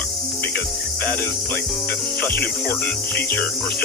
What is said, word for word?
because that is like that's such an important feature or